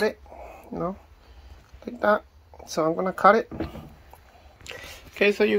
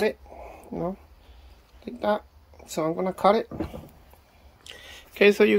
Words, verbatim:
it, you know, like that. So I'm gonna cut it. Okay, so you